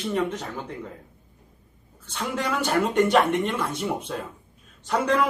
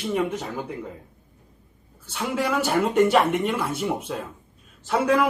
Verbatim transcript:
신념도 잘못된 거예요. 상대는 잘못된지 안 된지는 관심 없어요. 상대는